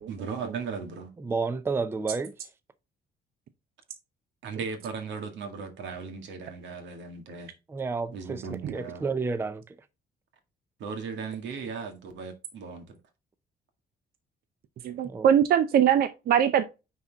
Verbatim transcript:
Bro అర్థం కాలేదు bro. బాగుంటుందా దుబాయ్? అంటే ఏ పరంగా అడుగుతున్నా బ్రో? ట్రావెలింగ్ చేయడానికా లేదంటే బిజినెస్ పరంగా? ఎక్స్ప్లోర్ చేయడానికి. ఫ్లోర్ చేయడానికి యా దుబాయ్ బాగుంటుంది. కొంచెం చిన్ననే, మరీ పెద్ద